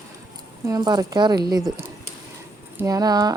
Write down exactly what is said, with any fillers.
ഞാൻ പറിക്കാറില്ല ഇത്. ഞാൻ ആ